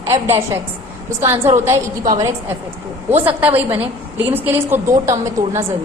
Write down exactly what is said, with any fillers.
F dash x, उसका answer होता है ई की पावर एक्स एफ एक्स। हो सकता है वही बने, लेकिन उसके लिए इसको दो टर्म में तोड़ना जरूरी